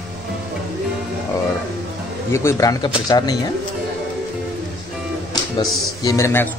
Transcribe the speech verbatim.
और ये कोई ब्रांड का प्रचार नहीं है, बस ये मेरे मैं